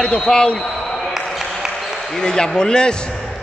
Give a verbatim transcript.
Το φάουλ είναι για βολές.